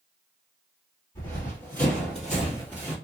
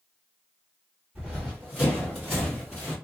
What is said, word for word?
(no speech)